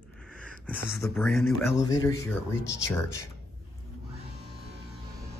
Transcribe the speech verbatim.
This is the brand new elevator here at Reach Church.